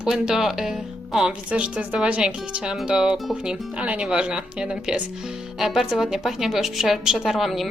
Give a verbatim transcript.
Płyn do... Y... O, widzę, że to jest do łazienki. Chciałam do kuchni, ale nieważne. Jeden pies. E, bardzo ładnie pachnie, bo już prze, przetarłam nim